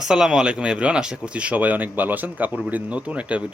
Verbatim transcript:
আসসালামু আলাইকুম এভরিওয়ান, আশা করছি সবাই অনেক ভালো আছেন। কাপড় বিডির নতুন একটা ভিডিও